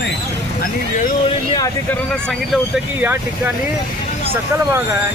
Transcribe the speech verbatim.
आणि वेळोवेळी मी अधिकाऱ्यांना सांगितलं होतं की या ठिकाणी सकल भाग आहे